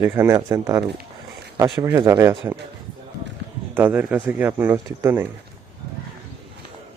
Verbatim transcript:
যেখানে আছেন তার আশেপাশে যারাই আছেন তাদের কাছে কি আপনার অস্তিত্ব নেই?